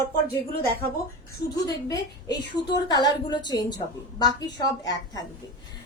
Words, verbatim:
তারপর যেগুলো দেখাবো শুধু দেখবে এই সুতোর কালার গুলো চেঞ্জ হবে, বাকি সব এক থাকবে।